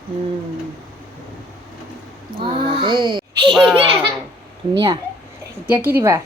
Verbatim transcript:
Hmm. Wow. Wow. Dunia. এতিয়া কি দিবা?